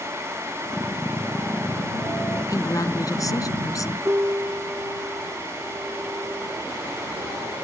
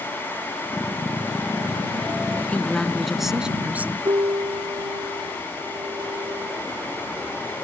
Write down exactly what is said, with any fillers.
English language exchange person.